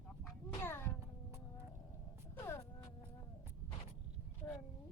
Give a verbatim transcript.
No.